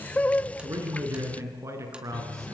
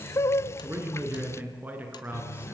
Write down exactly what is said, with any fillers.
Originally, there had been quite a crop of